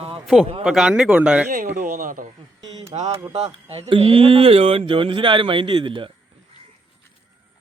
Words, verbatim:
ഇപ്പൊ കണ്ണി കൊണ്ടുപോയി ജോൻസിനെ ആരും മൈൻഡ് ചെയ്തില്ല.